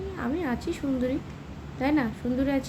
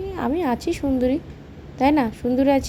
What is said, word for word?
আমি আছি সুন্দরী, তাই না? সুন্দরী আছি।